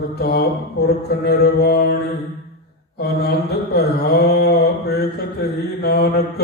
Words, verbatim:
ਪਿਤਾ ਪੁਰਖ ਨਿਰਵਾਣੀ ਆਨੰਦ ਭਇਆ ਏਕਤ ਹੀ ਨਾਨਕ।